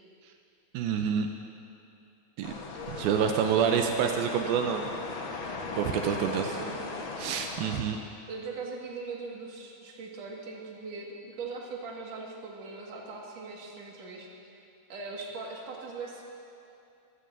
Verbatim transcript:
Uhum. E já basta mudar isso, parece que tens o computador novo. Ou fica todo contente. Uhum. Por acaso aqui do leitor do, s- do escritório tenho que ver, porque ele já foi para, mas já não ficou bom, mas já está assim meio estranho outra vez. Ah, os por- as portas U S B.